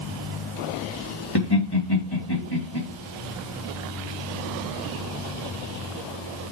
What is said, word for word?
(no speech)